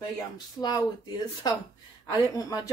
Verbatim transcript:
be um, slow with this, so I didn't want my